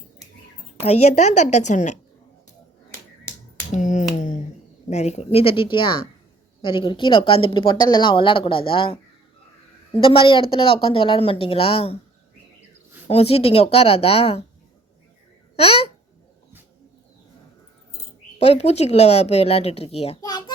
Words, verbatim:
கையைத்தான் தட்ட சொன்னேன். ம் வெரி குட். நீ தட்டிட்டியா? Very good. கீழே உட்காந்து இப்படி பொட்டல்லாம் விளாடக்கூடாதா? இந்த மாதிரி இடத்துலலாம் உட்காந்து விளாட மாட்டிங்களா? உங்கள் சீட்டு இங்கே உட்காராதா? ஆ போய் பூச்சிக்குள்ளே போய் விளையாண்டுட்ருக்கியா?